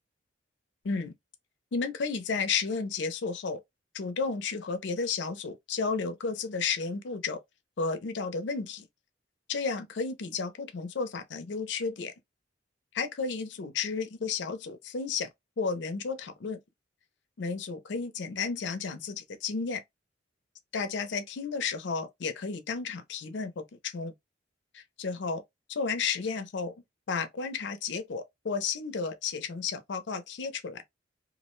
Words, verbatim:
嗯，你们可以在实验结束后，主动去和别的小组交流各自的实验步骤和遇到的问题，这样可以比较不同做法的优缺点。还可以组织一个小组分享或圆桌讨论，每组可以简单讲讲自己的经验，大家在听的时候也可以当场提问或补充。最后，做完实验后，把观察结果或心得写成小报告贴出来，